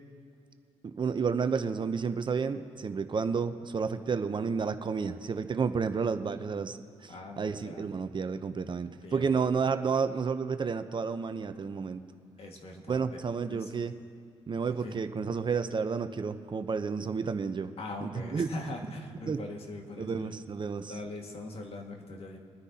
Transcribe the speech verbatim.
Uno- igual una invasión zombie siempre está bien, siempre y cuando solo afecte al humano y no a la comida. Si afecta como por ejemplo a las vacas, a las... Ah, ahí sí el claro. humano pierde completamente. Porque Pierde. no, no, dejar, no, no se vuelve vegetariana toda la humanidad en un momento. Es verdad. Bueno, Samuel, yo creo Entonces, que me voy ok. porque con estas ojeras, la verdad, no quiero como parecer un zombie también yo. Ah, ok. Entonces, Me parece, me nos parece vemos, bien. nos vemos. Dale, estamos hablando, que te vaya bien.